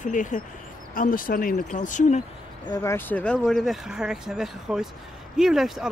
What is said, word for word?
liggen. Anders dan in de plantsoenen, uh, waar ze wel worden weggeharkt en weggegooid. Hier blijft alles